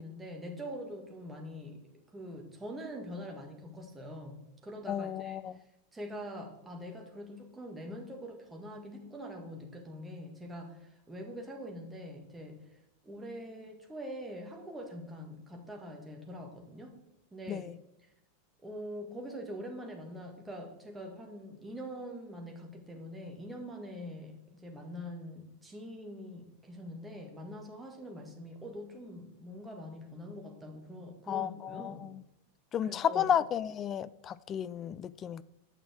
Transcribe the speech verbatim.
있는데 내적으로도 좀 많이 그 저는 변화를 많이 겪었어요. 그러다가 이제 어, 제가 아 내가 그래도 조금 내면적으로 변화하긴 했구나라고 느꼈던 게 제가 외국에 살고 있는데 이제 올해 초에 한국을 잠깐 갔다가 이제 돌아왔거든요. 근데 네. 어, 거기서 이제 오랜만에 만나, 그러니까 제가 한 이 년 만에 갔기 때문에 이 년 만에 이제 만난 지인이 계셨는데 만나서 하시는 말씀이 어, 너 좀 뭔가 많이 변한 것 같다고 그러, 그러는 거예요. 어, 좀 그래서 차분하게 바뀐 느낌인.